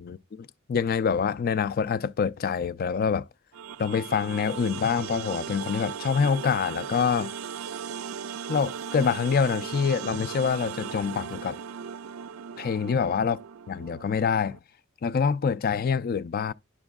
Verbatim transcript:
อืมยังไงแบบว่าในอนาคตอาจจะเปิดใจไปแล้วเราแบบลองไปฟังแนวอื่นบ้างเพราะผมเป็นคนที่แบบชอบให้โอกาสแล้วก็เราเกิดมาครั้งเดียวนะพี่เราไม่ใช่ว่าเราจะจมปักอยู่กับเพลงที่แบบว่าเราอย่างเดียวก็ไม่ได้เราก็ต้องเปิดใจให้อย่างอื่นบ้าง